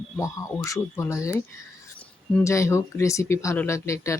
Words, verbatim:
মহা ঔষধ বলা যায়। যাই হোক, রেসিপি ভালো লাগলে একটা